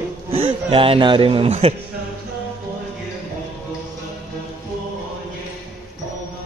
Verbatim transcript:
Yeah, I now remember.